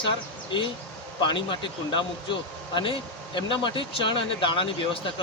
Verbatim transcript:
Sir એ પાણી માટે કુંડા મૂકજો અને એમના માટે ચણ અને દાણાની વ્યવસ્થા કરો.